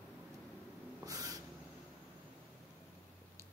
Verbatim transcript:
(no speech)